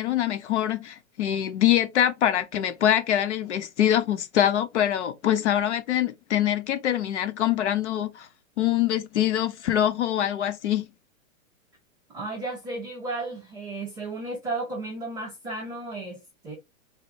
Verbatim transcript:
una mejor eh, dieta para que me pueda quedar el vestido ajustado, pero pues ahora voy a tener, tener que terminar comprando un vestido flojo o algo así. Ay, ya sé, yo igual, eh, según he estado comiendo más sano, este,